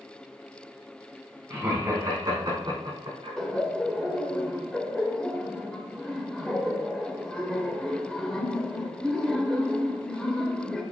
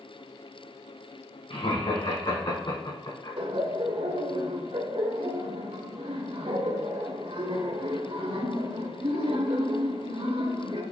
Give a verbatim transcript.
(no speech)